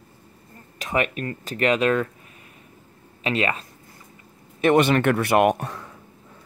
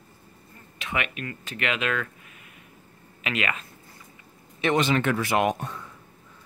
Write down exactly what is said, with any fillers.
tightened together, and yeah, it wasn't a good result.